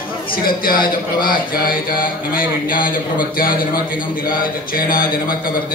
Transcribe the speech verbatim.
सिगत्याय प्रवाह्याय च निमैरण्याय प्रपत्याय नमः किनं निलाय च क्षेणाय नमः